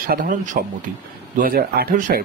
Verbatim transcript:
সাধারণ সম্মতি দু হাজার আঠারো সালের